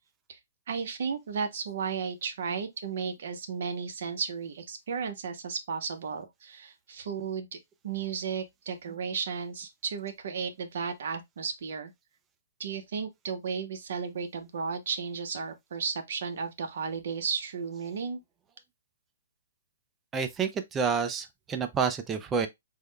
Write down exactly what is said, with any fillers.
I think that's why I try to make as many sensory experiences as possible: food, music, decorations, to recreate that atmosphere. Do you think the way we celebrate abroad changes our perception of the holiday's true meaning? I think it does in a positive way.